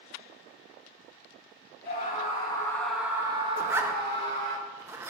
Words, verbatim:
(no speech)